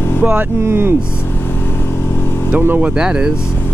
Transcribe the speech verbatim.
Buttons. Don't know what that is.